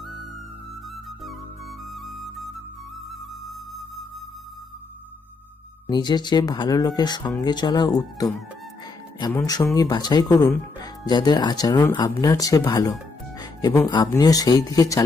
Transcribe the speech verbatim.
নিজের চেয়ে ভালো লোকের সঙ্গে চলা উত্তম। এমন সঙ্গী বাছাই করুন যাদের আচরণ আপনার চেয়ে ভালো এবং আপনিও সেই দিকে